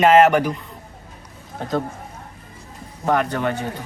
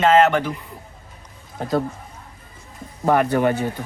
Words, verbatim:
આયા બધું તો બહાર જવા જેવું હતું.